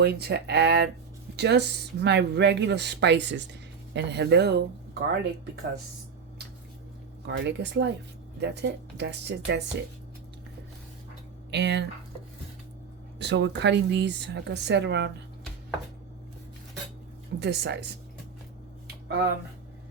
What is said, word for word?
going to add just my regular spices. And hello, garlic, because garlic is life. That's it. That's just, that's it. And so we're cutting these, like I said, around this size. Um,